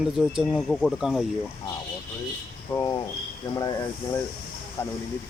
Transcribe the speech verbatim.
ചോദിച്ചാൽ നിങ്ങൾക്ക് കൊടുക്കാൻ കഴിയുമോ? ആ വോട്ടർ ഇപ്പോൾ നമ്മളെ നിങ്ങൾ കനൂരിൽ